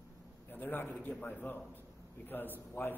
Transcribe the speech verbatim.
And they're not going to get my vote because life